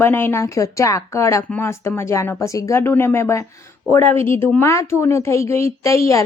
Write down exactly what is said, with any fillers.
બનાવી નાખ્યો ચા કડક મસ્ત મજાનો. પછી ગડુને મેં ઓડાવી દીધું માથું ને થઈ ગઈ તૈયાર